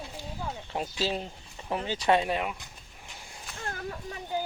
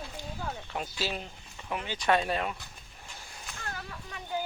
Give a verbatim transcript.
ของจริงเขาไม่ใช้แล้ว